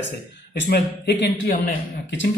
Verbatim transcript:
से इसमें एक एंट्री हमने किचन